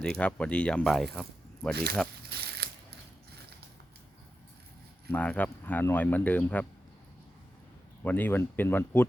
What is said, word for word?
สวัสดีครับสวัสดียามบ่ายครับสวัสดีครับมาครับหาหน่อยเหมือนเดิมครับวันนี้วันเป็นวันพุธ